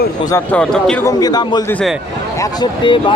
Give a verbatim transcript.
পঁচাত্তর। তো কিরকম কি দাম বলতেছে? একষট্টি